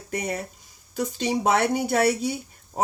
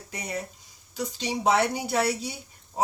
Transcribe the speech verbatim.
सकते हैं, तो स्टीम बाहर नहीं जाएगी